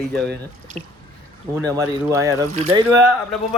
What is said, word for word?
જાવ એને હું ને અમારી રૂ અહીંયા રમતું જઈ રહ્યું આપણે